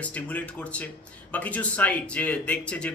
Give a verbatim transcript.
stimulate করছে, বা কিছু সাইট যে দেখছে যে